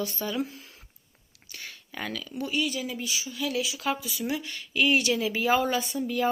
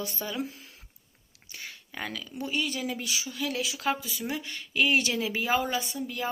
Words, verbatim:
dostlarım. Yani bu iyicene bir şu hele şu kaktüsümü iyicene bir yavrulasın, bir yavrulasın.